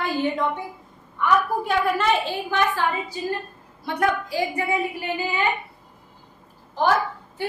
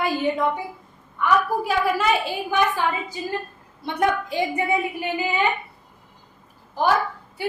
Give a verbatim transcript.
ये टॉपिक आपको क्या करना है, एक बार सारे चिन्ह मतलब एक जगह लिख लेने हैं और